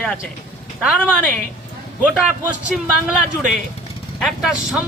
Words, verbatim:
আছে। তার মানে গোটা পশ্চিম বাংলা জুড়ে একটা